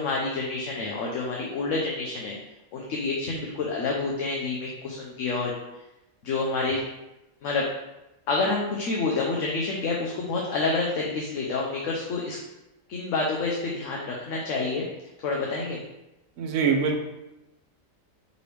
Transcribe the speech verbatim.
हमारी जनरेशन है और जो हमारी ओल्डर जनरेशन है, उनके रिएक्शन बिल्कुल अलग होते हैं रीमेक को सुन के। और जो हमारे मतलब अगर हम कुछ भी बोलते हैं, वो जनरेशन गैप उसको बहुत अलग-अलग तरीके से लेता है, और मेकर्स को इस किन बातों का इस पे ध्यान रखना चाहिए, थोड़ा बताएँगे? जी, बिल